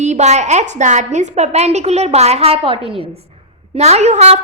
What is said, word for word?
by h, that means perpendicular by hypotenuse. Now you have